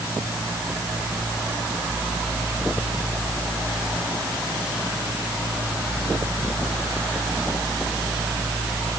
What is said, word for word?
(no speech)